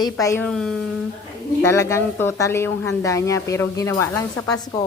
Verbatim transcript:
pa yung talagang totally yung handa niya, pero ginawa lang sa Pasko